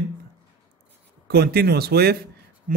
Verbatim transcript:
continuous wave